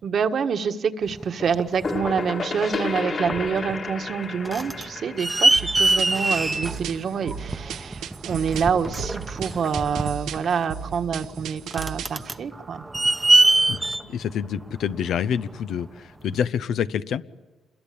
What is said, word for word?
Bah, ouais, mais je sais que je peux faire exactement la même chose, même avec la meilleure intention du monde, tu sais? Des fois, tu peux vraiment, heu, blesser les gens et on est là aussi pour, heu, voilà, apprendre à qu'on n'est pas parfait, quoi. Et ça t'est d peut-être déjà arrivé, du coup, de de dire quelque chose à quelqu'un